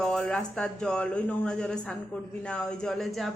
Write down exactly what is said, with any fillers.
জল, রাস্তার জল, ওই নোংরা জলে স্নান করবি না, ওই জলে যাবি